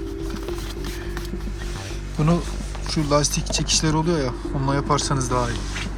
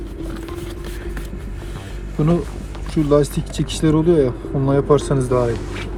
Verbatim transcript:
Bunu şu lastik çekişleri oluyor ya, onunla yaparsanız daha iyi.